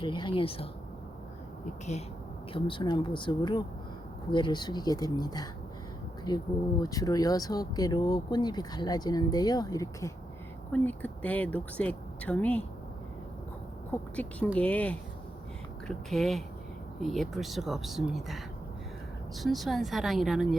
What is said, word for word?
향해서 이렇게 겸손한 모습으로 고개를 숙이게 됩니다. 그리고 주로 여섯 개로 꽃잎이 갈라지는데요. 이렇게 꽃잎 끝에 녹색 점이 콕콕 찍힌 게 그렇게 예쁠 수가 없습니다. 순수한 사랑이라는